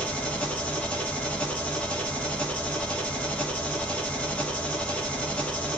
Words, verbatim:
(no speech)